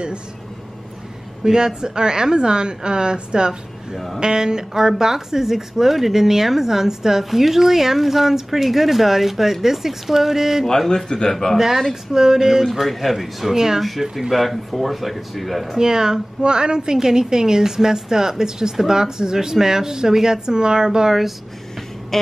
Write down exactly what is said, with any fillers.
We yeah. got our Amazon uh, stuff. Yeah. And our boxes exploded in the Amazon stuff. Usually Amazon's pretty good about it, but this exploded. Well, I lifted that box. That exploded. And it was very heavy, so if yeah. it was shifting back and forth, I could see that happen. Yeah. Well, I don't think anything is messed up. It's just the boxes are smashed. So we got some Lara bars.